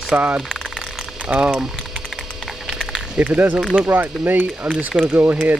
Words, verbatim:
side. Um, if it doesn't look right to me, I'm just going to go ahead